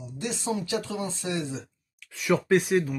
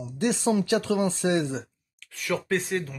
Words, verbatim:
En décembre quatre-vingt-seize, sur P C, donc